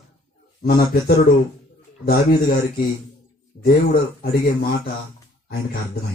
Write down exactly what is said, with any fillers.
మన పితరుడు దావీదు గారికి దేవుడు అడిగే మాట ఆయనకు అర్థమైంది.